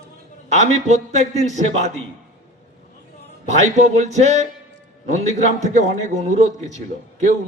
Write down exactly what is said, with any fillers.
আমি প্রত্যেকদিন সেবা দিই। ভাইপো বলছে নন্দীগ্রাম থেকে অনেক অনুরোধ গেছিল, কেউ